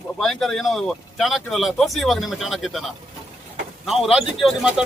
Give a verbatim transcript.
ಭಯಂಕರ ಏನೋ ಚಾಣಕ್ಯರಲ್ಲ, ತೋರಿಸಿ ಇವಾಗ ನಿಮ್ಮ ಚಾಣಕ್ಯತನ. ನಾವು ರಾಜಕೀಯವಾಗಿ ಮಾತಾಡ